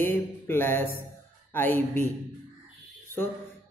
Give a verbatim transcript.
A plus I B. So